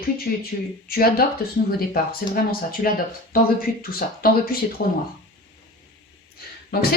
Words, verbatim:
plus tu, tu, tu adoptes ce nouveau départ. C'est vraiment ça, tu l'adoptes. T'en veux plus de tout ça. T'en veux plus, c'est trop noir. Donc c'est